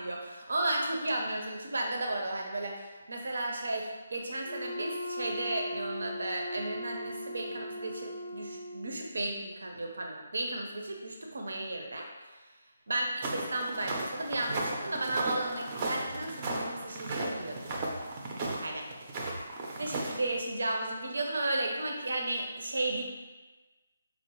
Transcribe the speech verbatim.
geliyor. Ama ben çok iyi anlıyorum çünkü bende de var hani böyle mesela şey geçen sene biz şeyde ne onun adı Emre'nin annesi beyin kanaması geçirip düş, düşüp beyin kanaması pardon beyin kanaması geçirip düştü komaya yerine. Ben İstanbul'da yaptım yanlışlıkla ben havalarına giderken teşekkür yaşayacağımızı biliyordum ama öyle ama yani şeydi